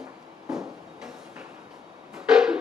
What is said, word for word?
(no speech)